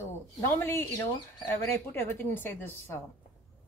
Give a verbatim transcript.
So normally, you know, uh, when I put everything inside this uh,